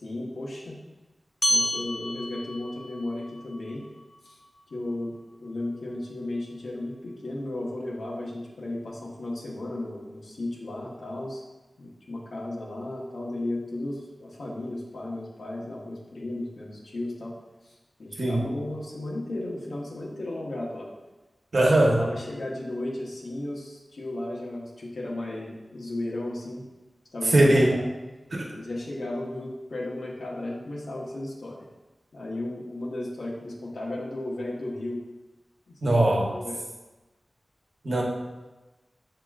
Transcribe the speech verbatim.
Sim, poxa. Nossa, eu, eu resgatei uma outra memória aqui também, que eu, eu lembro que antigamente a gente era muito pequeno, meu avô levava a gente para ir passar um final de semana no, no sítio lá, tal, tinha uma casa lá, tal, daí ia todos, a família, os pais, meus pais, lá, meus primos, meus tios, tal. A gente ficava Sim. uma semana inteira, um final de semana inteiro alongado lá. Aí começava a chegar de noite assim, os tios lá, já, os tios que era mais zoeirão assim, estavam dormindo, Seria. eles já chegavam junto perto da molecada lá e começavam essas histórias. Aí um- uma das histórias que eles contavam era do velho do Rio. Você já ouviu falar, velho? Nossa. Não.